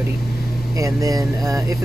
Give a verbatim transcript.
And then uh, if